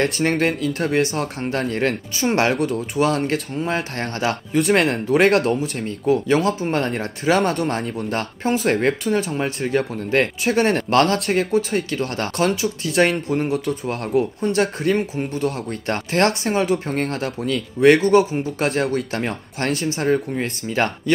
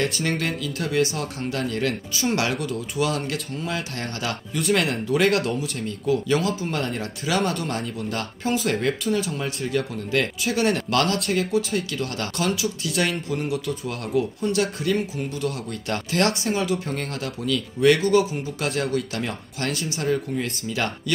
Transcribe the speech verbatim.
진행된 인터뷰에서 강다니엘은 춤 말고도 좋아하는 게 정말 다양하다. 요즘에는 노래가 너무 재미있고 영화뿐만 아니라 드라마도 많이 본다. 평소에 웹툰을 정말 즐겨 보는데 최근에는 만화책에 꽂혀 있기도 하다. 건축 디자인 보는 것도 좋아하고 혼자 그림 공부도 하고 있다. 대학 생활도 병행하다 보니 외국어 공부까지 하고 있다며 관심사를 공유했습니다.